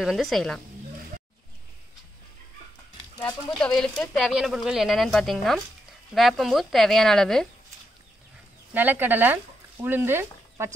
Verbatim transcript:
வந்து செய்யலாம். வேப்பம்பூ துவையலுக்கு தேவையான பொருட்கள் என்னென்னு பார்த்தீங்கன்னா, வேப்பம்பூ தேவையான அளவு, நிலக்கடலை, உளுந்து,